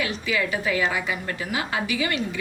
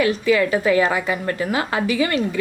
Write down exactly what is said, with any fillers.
healthy ആയിട്ട് തയ്യാറാക്കാൻ പറ്റുന്ന അധികം ഇൻഗ്രീഡിയൻസ്